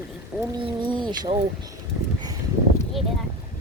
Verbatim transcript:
Bonnie show.